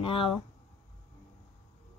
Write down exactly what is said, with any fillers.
now.